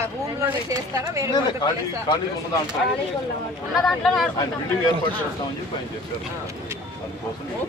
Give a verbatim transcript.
రూమ్లోనే చేస్తారా వేరే ఉన్న దాంట్లో ఆడుకుంటాం.